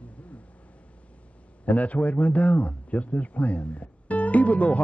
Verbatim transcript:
Mm-hmm. And that's the way it went down, just as planned. Even though